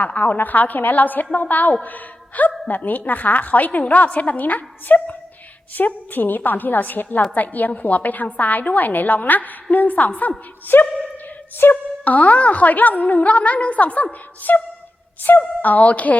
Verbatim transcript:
เอานะคะโอเคไหมเราเช็ดเบาๆฮึบแบบนี้นะคะขออีกหนึ่งรอบเช็ดแบบนี้นะชึบชึบทีนี้ตอนที่เราเช็ดเราจะเอียงหัวไปทางซ้ายด้วยไหนลองนะหนึ่งสองสามชึบชึบอ๋อขออีกรอบหนึ่งรอบนะหนึ่งสองสามชึบชึบโอเค